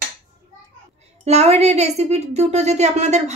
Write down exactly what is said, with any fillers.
লাউয়ের এই রেসিপি দুটো যদি আপনাদের